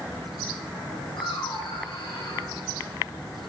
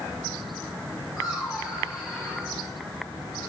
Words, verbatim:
(no speech)